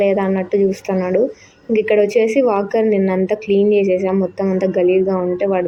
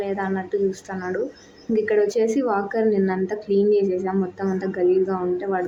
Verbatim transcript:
లేదా అన్నట్టు చూస్తున్నాడు. ఇంక ఇక్కడ వచ్చేసి వాకర్ నిన్నంతా క్లీన్ చేసేసాం, మొత్తం అంతా గలీజ్గా ఉంటే వాడు